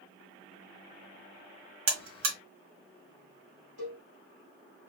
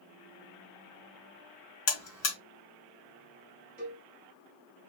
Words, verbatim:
(no speech)